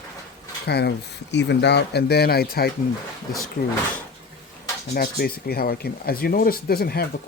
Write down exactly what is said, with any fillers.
kind of evened out, and then I tightened the screws, and that's basically how I came. As you notice, it doesn't have the